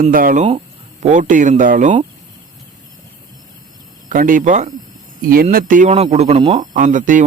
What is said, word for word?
இருந்தாலும் போட்டு இருந்தாலும் கண்டிப்பாக என்ன தீவனம் கொடுக்கணுமோ அந்த தீவனம்